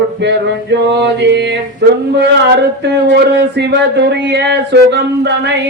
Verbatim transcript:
பெருஞ்சோதி துன்பு அறுத்து ஒரு சிவதுரிய சுகந்தனை